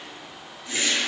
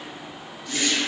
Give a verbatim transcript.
(no speech)